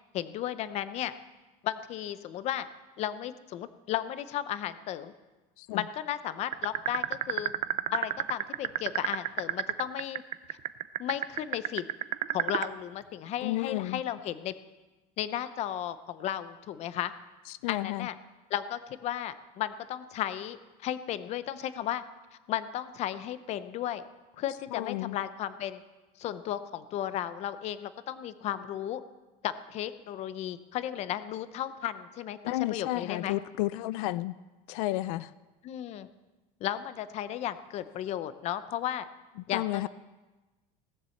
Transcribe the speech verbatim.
เห็นด้วยดังนั้นเนี่ยบางทีสมมุติว่าเราไม่สมมุติเราไม่ได้ชอบอาหารเสริมมันก็ค่ะน่าสามารถล็อกได้ก็คืออะไรก็ตามที่ไปเกี่ยวกับอาหารเสริมมันจะต้องไม่ไม่ขึ้นในฟีดของเราหรือมาสิ่งให้อืให้ให้เรามเห็นในในหน้าจอของเราถูกไหมคะใช่ค่ะอันนั้นเนี่ยเราก็คิดว่ามันก็ต้องใช้ให้เป็นด้วยต้องใช้คำว่ามันต้องใช้ให้เป็นด้วยเพื่อที่จะใช่ไม่ทำลายความเป็นส่วนตัวของตัวเราเราเองเราก็ต้องมีความรู้ กับเทคโนโลยีเขาเรียกอะไรนะรู้เท่าทันใช่ไหมต้ออางใช้ประโยคใช่นี้ได้ไหมค่ะรู้รู้เท่าทันใช่เลยค่ะอืมแล้วมันจะใช้ได้อย่างเกิดประโยชน์เนาะเพราะว่าถูกอย่างบางต้องเลยค่ะ